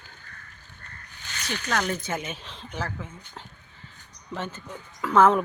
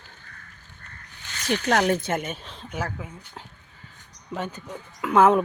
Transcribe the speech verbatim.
చెట్లు అల్లించాలి అలాగ బంతి మామూలు